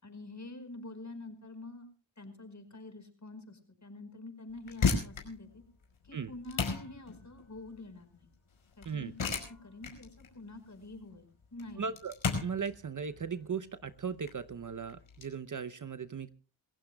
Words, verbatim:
आणि हे बोलल्यानंतर मग त्यांचा जे काही रिस्पॉन्स असतो, त्यानंतर मी त्यांना हे आश्वासन देते, की हं. पुन्हा मी हे असं होऊ देणार नाही. त्याचा मी हं. प्रयत्न करीन, की असं पुन्हा कधीही होईल नाही. मग मला एक सांगा, एखादी गोष्ट आठवते का तुम्हाला, जे तुमच्या आयुष्यामध्ये तुम्ही